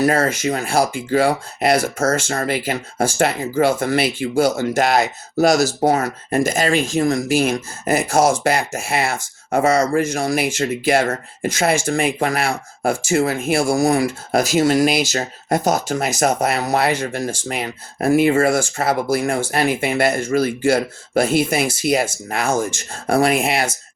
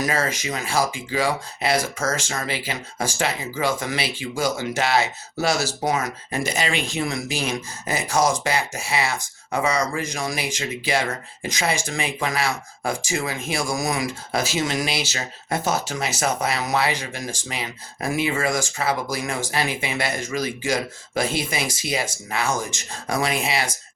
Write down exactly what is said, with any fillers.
nourish you and help you grow as a person, or they can uh, stunt your growth and make you wilt and die. Love is born into every human being, and it calls back the halves of our original nature together. It tries to make one out of two and heal the wound of human nature. I thought to myself, I am wiser than this man, and neither of us probably knows anything that is really good, but he thinks he has knowledge. And when he has